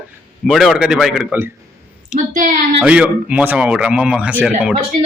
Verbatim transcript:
ಬೋಡೆ ಹೊಡ್ಕದಿ ಬಾಯಿ ಕಡ್ಕೊಳ್ಳಿ ಮತ್ತೆ ಅಯ್ಯೋ ಮೋಸ ಮಾಡ್ಬಿಟ್ರ ಅಮ್ಮಮ್ಮ ಸೇರ್ಕೊಂಡ್ಬಿಟ್ಟು